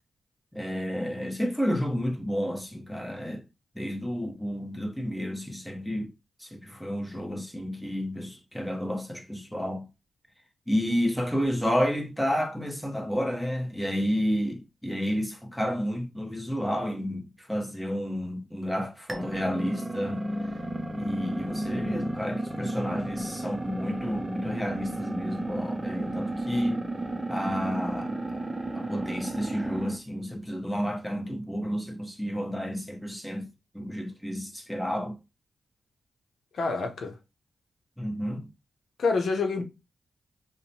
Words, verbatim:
É, sempre foi um jogo muito bom, assim, cara. É, desde o, o, desde o primeiro, assim, sempre, sempre foi um jogo, assim, que, pesso- que agradou bastante o pessoal. E só que o visual ele tá começando agora, né? E aí, e aí eles focaram muito no visual, em fazer um, um gráfico fotorrealista. E, e você vê mesmo, cara, que os personagens são muito, muito realistas mesmo. Ó. É, tanto que a, a potência desse jogo, assim, você precisa de uma máquina muito boa para você conseguir rodar ele cem por cento do jeito que eles esperavam. Caraca. Uhum. Cara, eu já joguei